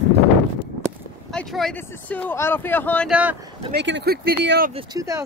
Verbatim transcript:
Hi Troy, this is Sue, Autofair Honda. I'm making a quick video of this two thousand